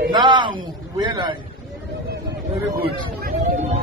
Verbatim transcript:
Now, where are you? Very good.